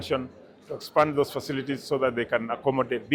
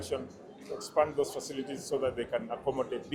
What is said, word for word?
expand those facilities so that they can accommodate